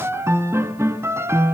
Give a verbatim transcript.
(no speech)